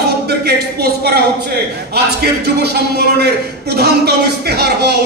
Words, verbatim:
Expose করা হচ্ছে। আজকের যুব সম্মেলনের প্রধানতম ইস্তেহার হওয়া